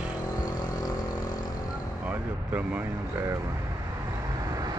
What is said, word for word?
Olha o tamanho dela.